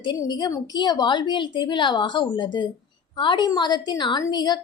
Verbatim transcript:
மிக முக்கிய வாழ்வியல் திருவிழாவாக உள்ளது. ஆடி மாதத்தின் ஆன்மீக